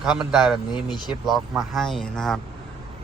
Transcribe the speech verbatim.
ข้ามบันไดแบบนี้มีชิปล็อกมาให้นะครับ